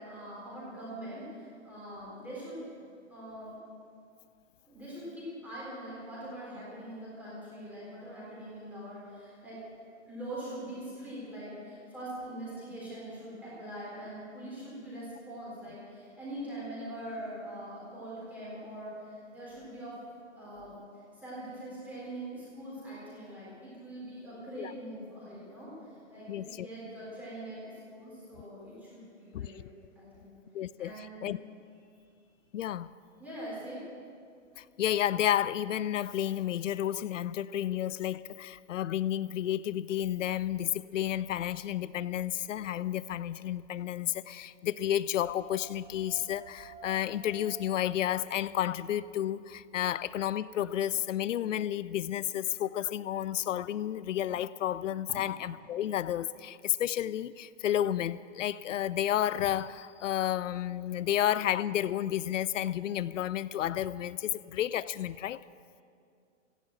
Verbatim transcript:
uh, our government, uh, they should uh, they should keep eye on like whatever happening in the country, like whatever happening in our like laws should be strict, like first investigation should apply and police should be response like anytime whenever uh, a call came, or there should be a uh, self-defense training in schools. I think like it will be a Yeah. great move ahead, you know, like Yes, if yes, there's a training at the schools, so it should be great, I think. yes, yes. And And yeah. yeah, say. Yeah, yeah, they are even uh, playing major roles in entrepreneurs, like uh, bringing creativity in them, discipline and financial independence, uh, having their financial independence. They create job opportunities, uh, introduce new ideas, and contribute to uh, economic progress. Many women lead businesses focusing on solving real life problems and empowering others, especially fellow women. Like uh, they are. Uh, um, they are having their own business and giving employment to other women is a great achievement, right?